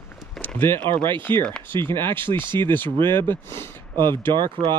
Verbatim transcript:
that are right here. So you can actually see this rib of dark rock